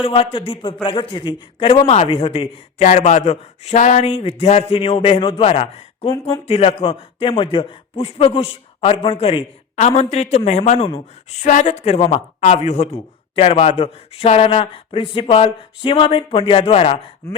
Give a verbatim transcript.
શરૂઆત દીપ પ્રાગટ્યથી કરવામાં આવી હતી. ત્યારબાદ શાળાની વિદ્યાર્થીનીઓ બહેનો દ્વારા કુમકુમ તિલક તેમજ પુષ્પગુચ્છ અર્પણ કરી આમંત્રિત મહેમાનોનું સ્વાગત કરવામાં આવ્યું હતું. ત્યારબાદ શાળાના પ્રિન્સિપાલ સીમાબેન પંડ્યા દ્વારા